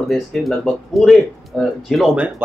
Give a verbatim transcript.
प्रदेश के लगभग पूरे जिलों में